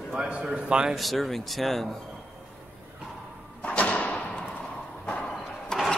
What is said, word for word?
Five serving, Five serving ten.